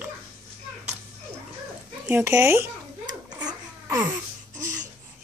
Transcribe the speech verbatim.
You okay?